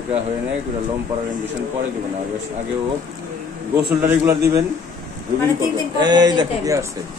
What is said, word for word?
হয়ে নাই পুরো লোম পড়ার ইনজেকশন পরে দিবেন, আগে ও গোসলটা রেগুলার দিবেন, এই দেখো কি আছে।